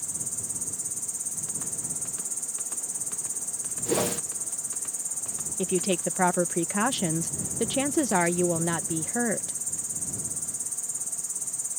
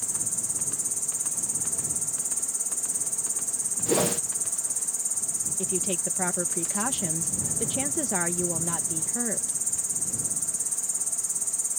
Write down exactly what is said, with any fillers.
If you take the proper precautions, the chances are you will not be hurt.